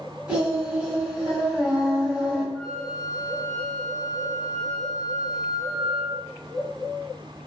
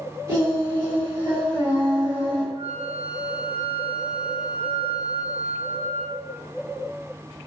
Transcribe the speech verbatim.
(no speech)